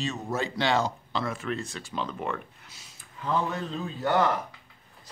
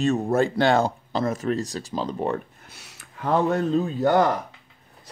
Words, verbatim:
you right now on our three eighty-six motherboard. Hallelujah.